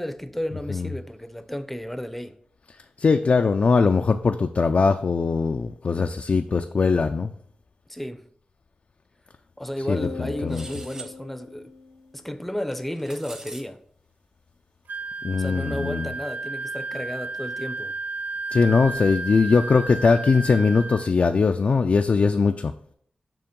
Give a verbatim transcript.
del escritorio no me uh-huh. sirve porque la tengo que llevar de ley. Sí, claro, ¿no? A lo mejor por tu trabajo, cosas así, tu escuela, ¿no? Sí. O sea, igual sí, hay unas muy buenas, unas... Es que el problema de las gamers es la batería. O sea, no, no aguanta nada, tiene que estar cargada todo el tiempo. Sí, ¿no? O sea, yo, yo creo que te da quince minutos y adiós, ¿no? Y eso ya es mucho.